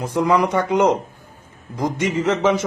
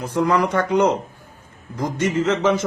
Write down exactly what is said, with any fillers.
মুসলমানও থাকলো, বুদ্ধি বিবেকবান